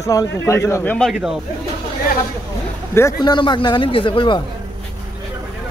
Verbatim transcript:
আসসালামু আলাইকুম মেম্বার কি দাও দেখ কোন মাগ না গানি গেছে কইবা